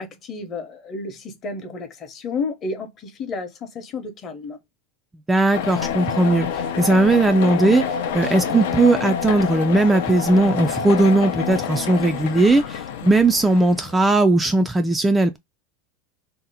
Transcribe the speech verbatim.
active le système de relaxation et amplifie la sensation de calme. D'accord, je comprends mieux. Et ça m'amène à demander, heu, est-ce qu'on peut atteindre le même apaisement en fredonnant peut-être un son régulier, même sans mantra ou chant traditionnel?